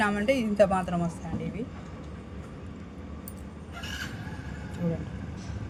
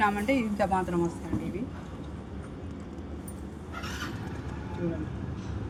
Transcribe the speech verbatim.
అంటే ఇంత మాత్రం వస్తాయండి ఇవి చూడండి.